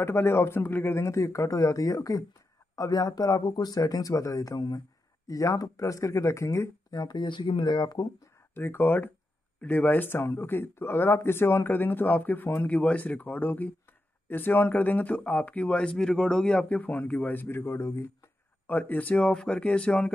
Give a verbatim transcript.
Cut वाले option पर click कर देंगे तो ये कट हो जाती है। ओके, अब यहाँ पर आपको कुछ सेटिंग्स बता देता हूँ मैं। यहाँ पर प्रेस करके रखेंगे तो यहाँ पर जैसे कि मिलेगा आपको रिकॉर्ड डिवाइस साउंड। ओके, तो अगर आप इसे ऑन कर देंगे तो आपके फ़ोन की वॉइस रिकॉर्ड होगी। इसे ऑन कर देंगे तो आपकी वॉइस भी रिकॉर्ड होगी, आपके फ़ोन की वॉइस भी रिकॉर्ड होगी। और इसे ऑफ करके इसे ऑन